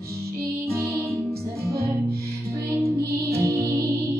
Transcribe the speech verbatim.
dreams that were ringing.